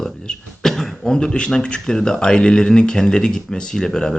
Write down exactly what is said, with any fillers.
olabilir. on dört yaşından küçükleri de ailelerinin kendileri gitmesiyle beraber